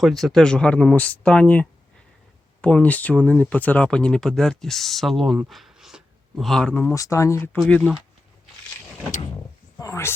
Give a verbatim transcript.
знаходяться теж у гарному стані. Повністю вони не поцарапані, не подерті. Салон у гарному стані, відповідно. Ось.